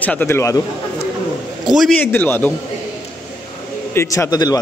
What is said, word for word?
छाता दिलवा दो, कोई भी एक दिलवा दो, एक छाता दिलवा